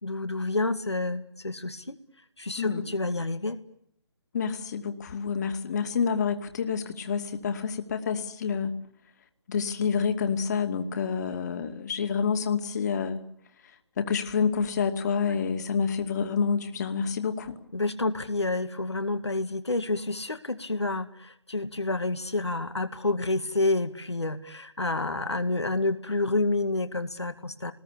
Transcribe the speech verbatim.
d'où d'où vient ce ce souci. Je suis sûre que Mmh. tu vas y arriver. Merci beaucoup, heu, merci merci de m'avoir écoutée parce que tu vois, c'est parfois c'est pas facile, heu, de se livrer comme ça donc heu, j'ai vraiment senti, heu, bah, que je pouvais me confier à toi et ça m'a fait vraiment du bien. Merci beaucoup. Beh, je t'en prie, heu, il faut vraiment pas hésiter. Je suis sûre que tu vas tu tu vas réussir à à progresser et puis, heu, à à ne à ne plus ruminer comme ça constamment.